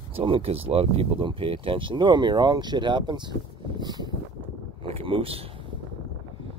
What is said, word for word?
It's only because a lot of people don't pay attention. Don't get me wrong, shit happens. Like a moose.